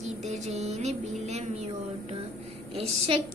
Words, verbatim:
gideceğini bilemiyordu. Eşek